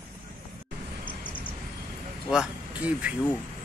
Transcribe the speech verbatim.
वाह की ভিউ।